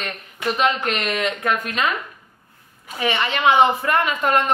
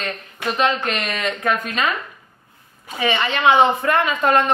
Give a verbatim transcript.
Total, que, que al final eh, ha llamado Fran, ha estado hablando